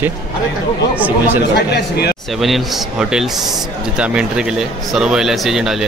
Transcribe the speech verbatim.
signature seven hills hotels जिथे आम्ही entry केली सर्व एल आय सी एजंट आले